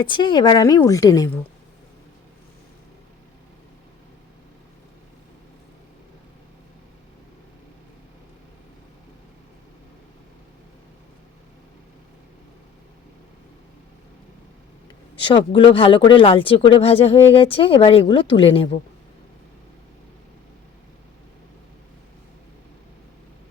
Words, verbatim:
আছে, এবার আমি উল্টে নেব। সবগুলো ভালো করে লালচে করে ভাজা হয়ে গেছে, এবার এগুলো তুলে নেব।